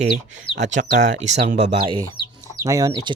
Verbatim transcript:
lalaki at saka isang babae. Ngayon,